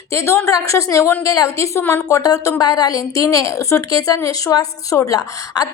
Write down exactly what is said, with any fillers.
ते दोन राक्षस निघून गेल्यावर ती सुमन कोठारातून बाहेर आली. तिने सुटकेचा श्वास सोडला.